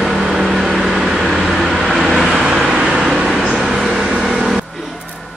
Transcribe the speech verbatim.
(no speech)